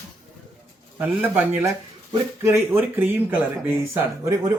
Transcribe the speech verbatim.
നല്ല ഭംഗിയുള്ള ഒരു ഒരു ക്രീം കളർ ബേസ് ആണ്. ഒരു ഒരു